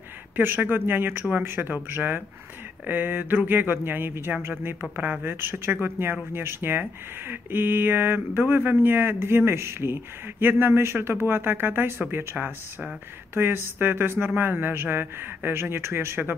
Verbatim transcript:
Pierwszego dnia nie czułam się dobrze, drugiego dnia nie widziałam żadnej poprawy, trzeciego dnia również nie i były we mnie dwie myśli. Jedna myśl to była taka: daj sobie czas, to jest, to jest normalne, że, że nie czujesz się dobrze.